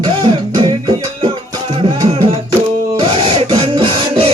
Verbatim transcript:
மேனி எல்லாம் மாறாச்சோ.